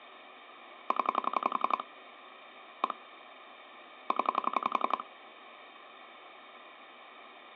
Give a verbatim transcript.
(no speech)